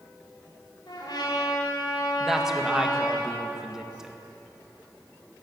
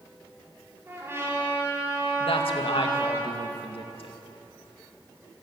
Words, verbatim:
That's what I call being